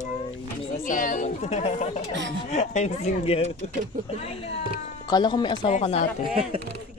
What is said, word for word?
May asawa ka. I'm single. Kala ko may asawa ka natin.